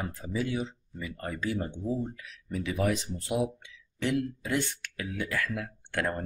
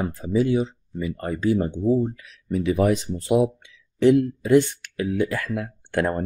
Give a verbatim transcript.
unfamiliar، من اي بي مجهول، من ديفايس مصاب. الريسك اللي احنا تناولناه